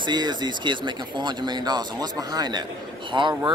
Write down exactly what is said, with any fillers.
See is these kids making four hundred million dollars, and what's behind that? Hard work.